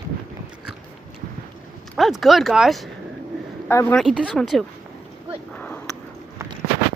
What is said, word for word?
That's good, guys. Alright, we're gonna eat this one too. Good.